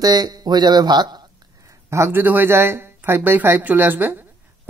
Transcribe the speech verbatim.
হয়ে যাবে ভাগ, ভাগ যদি হয়ে যায় ফাইভ বাই ফাইভ চলে আসবে,